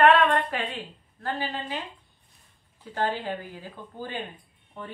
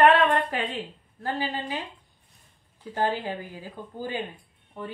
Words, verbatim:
सितारा work है जी, नन्हे नन्हे सितारे है भी ये देखो पूरे में।